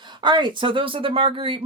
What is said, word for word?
All right, so those are the Marguerite